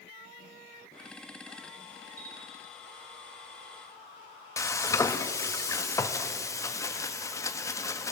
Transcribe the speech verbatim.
(no speech)